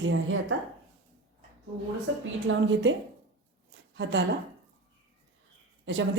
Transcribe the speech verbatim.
आहे. आता थोडंसं पीठ लावून घेते हाताला. याच्यामध्ये